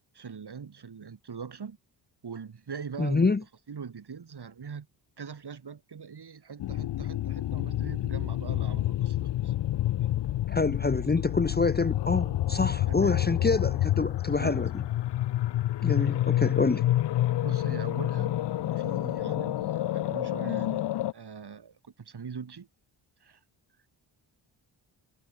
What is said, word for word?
في ال في الانترودكشن، والباقي بقى مهم. التفاصيل والديتيلز هرميها كذا فلاش باك كده، ايه، حته حته حته حته، والناس تبتدي تتجمع بقى على ما القصه تخلص. حلو حلو ان انت كل شويه تعمل اه صح اوه عشان كده كانت تبقى تبقى حلوه دي. جميل اوكي قول لي. بص، هي اولها ان في عالم قديم شويه يعني، آه كنت مسميه زوتشي.